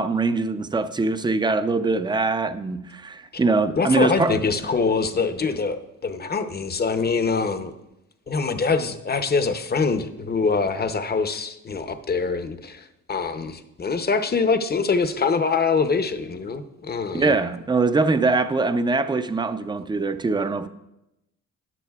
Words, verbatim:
ranges and stuff too. So you got a little bit of that, and you know, that's I mean, what I think is cool is the dude the the mountains. I mean, um, you know, my dad's actually has a friend who uh, has a house, you know, up there, and um, and it's actually like seems like it's kind of a high elevation, you know. Um, yeah, no, there's definitely the Appala- I mean, the Appalachian Mountains are going through there too. I don't know if